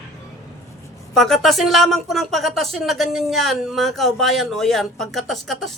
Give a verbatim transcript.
Pagkatasin lamang po ng pagkatasin na ganyan yan, mga kaubayan, o yan, pagkatas-katas